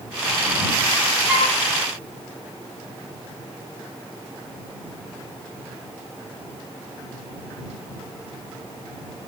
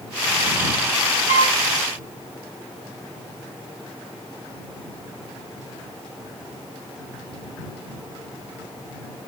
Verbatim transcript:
(no speech)